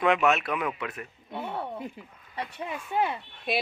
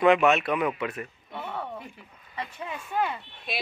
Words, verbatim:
तुम्हारे बाल कम है ऊपर से। ओह, अच्छा ऐसा है।